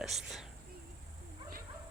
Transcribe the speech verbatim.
Best.